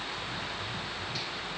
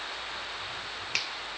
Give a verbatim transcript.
(no speech)